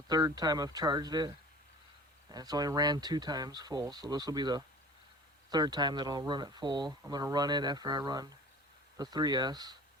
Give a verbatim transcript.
the third time I've charged it, and it's only ran two times full, so this will be the third time that I'll run it full. I'm going to run it after I run the three S,